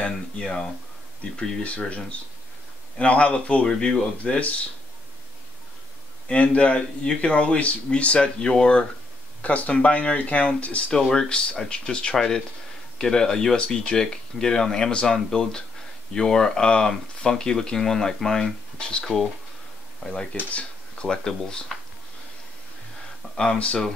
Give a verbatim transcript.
than, you know, the previous versions. And I'll have a full review of this. And uh, you can always reset your custom binary count. It still works. I just tried it. Get a, a U S B jig. You can get it on Amazon. Build your um, funky looking one like mine, which is cool. I like it. Collectibles. Um, so